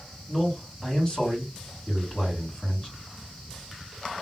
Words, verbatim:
"No, I am sorry," he replied in French.